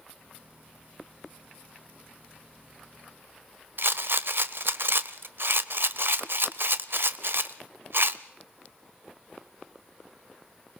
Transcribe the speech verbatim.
(no speech)